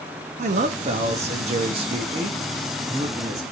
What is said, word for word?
I love Bells, said Jerry sweetly.